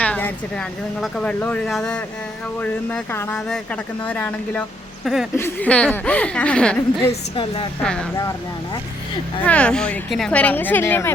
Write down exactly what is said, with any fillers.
വിചാരിച്ചിട്ട് കാണിച്ചു. നിങ്ങളൊക്കെ വെള്ളം ഒഴുകാതെ ഒഴുകുന്ന കാണാതെ കിടക്കുന്നവരാണെങ്കിലോ ഉദ്ദേശിച്ചല്ല കേട്ടോ, പറഞ്ഞാണ് ഒഴുക്കിനെ